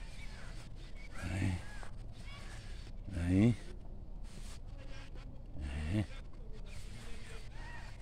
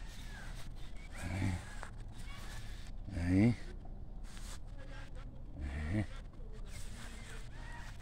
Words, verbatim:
Đấy. Đấy.